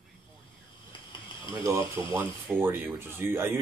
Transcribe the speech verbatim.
I'm gonna go up to one forty, which is you. I usually